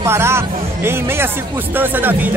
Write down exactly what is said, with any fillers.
parar em meia circunstância da vida.